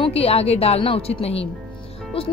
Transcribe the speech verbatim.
कि आगे डालना उचित नहीं।